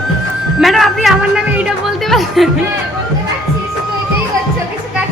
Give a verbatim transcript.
Madam আপনি আমার নামে এইটা বলতে পারবেন?